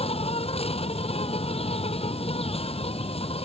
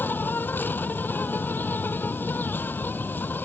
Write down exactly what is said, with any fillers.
(no speech)